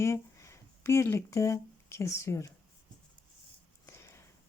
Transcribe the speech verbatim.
birlikte kesiyorum.